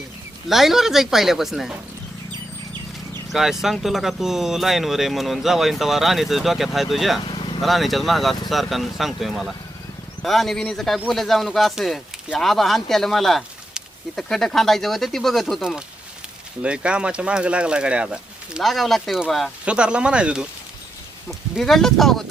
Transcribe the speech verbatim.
लाईनवरच आहे पहिल्यापासून. काय सांगतो का तू लाईनवर आहे म्हणून? जावाईन तवा राणीचं डोक्यात आहे तुझ्या, राणीच्याच मागं असतो सारखा सांगतोय मला. राणी बिनीचं काय बोलत जाऊ नको असं. ते आबा हाणत्याला मला इथं खड्डं खांदायचं होतं ती बघत होतो. मग लय कामाच्या माग लागला गाड्या. आता लागावं लागतंय बाबा. सुधारला म्हणायचं तू. मग बिघडलंच का होत?